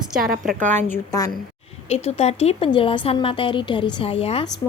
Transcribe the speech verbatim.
secara berkelanjutan. Itu tadi penjelasan materi dari saya. Semoga